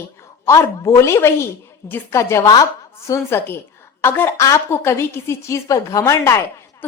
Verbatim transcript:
और बोले वही जिसका जवाब सुन सके। अगर आपको कभी किसी चीज पर घमंड आए तो